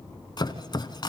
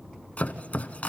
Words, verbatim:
(no speech)